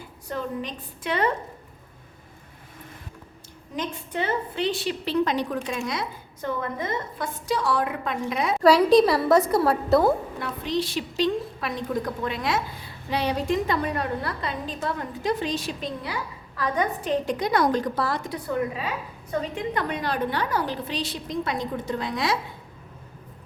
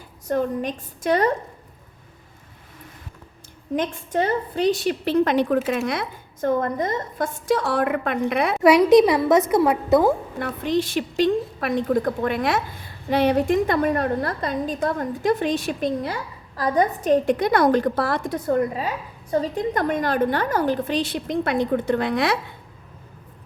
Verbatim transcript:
So next next free shipping பண்ணி கொடுக்குறேங்க. So வந்து ஃபஸ்ட்டு ஆர்டர் பண்ணுற டுவெண்ட்டி மெம்பர்ஸ்க்கு மட்டும் நான் ஃப்ரீ ஷிப்பிங் பண்ணி கொடுக்க போகிறேங்க. நான் வித்தின் தமிழ்நாடுனா கண்டிப்பாக வந்துட்டு ஃப்ரீ ஷிப்பிங்க. அதர் ஸ்டேட்டுக்கு நான் உங்களுக்கு பார்த்துட்டு சொல்கிறேன். ஸோ வித்தின் தமிழ்நாடுனா நான் உங்களுக்கு ஃப்ரீ ஷிப்பிங் பண்ணி கொடுத்துருவேங்க.